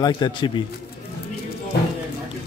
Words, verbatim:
I like that chibi.